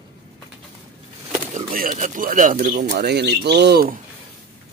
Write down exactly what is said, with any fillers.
Betul ba yan? Ito ada dari kemarin itu.